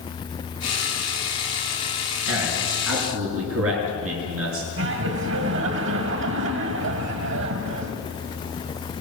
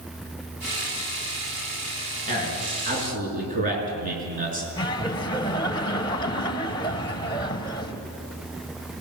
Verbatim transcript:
Absolutely correct, Making Nuts.